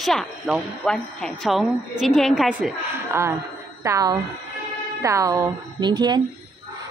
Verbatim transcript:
下龙湾，嘿，从今天开始啊、呃，到到明天